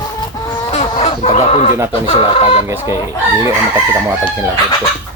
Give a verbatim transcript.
Yung tagapon dyan nato ni sila tagan guys kay dili naman kita mga tagkin lagi ito.